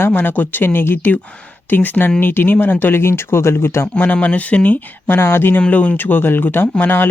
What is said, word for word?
మనకు వచ్చే negative things అన్నిటిని మనం తొలగించుకోగలుగుతాం. మన మనసుని మన ఆధీనంలో ఉంచుకోగలుగుతాం. మన